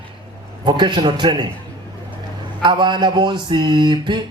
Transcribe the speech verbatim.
vocational training. Abaana bonsiipi